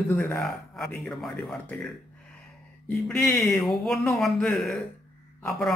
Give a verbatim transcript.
இருக்குதுடா அப்படிங்கிற மாதிரி வார்த்தைகள் இப்படி ஒவ்வொன்றும் வந்து அப்புறம்